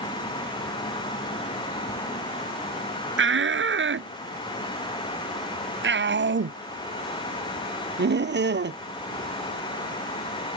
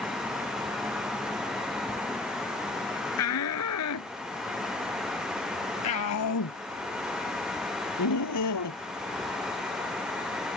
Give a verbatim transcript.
Ow!